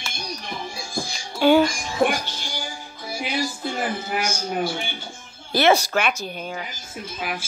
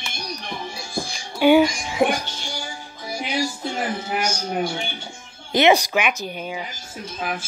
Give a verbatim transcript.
Yeah. Hands didn't have no. He has scratchy hair. That's impossible.